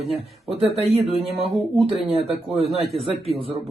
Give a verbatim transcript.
Вот это еду, я не могу, утреннее такое, знаете, запил сделать.